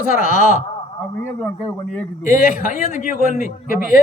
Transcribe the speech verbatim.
सारा अब ये तो कहीं को नहीं एक दो ये ये तो क्यों को नहीं कि